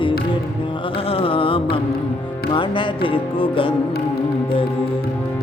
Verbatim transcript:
திருநாமம் மனது புகந்தது.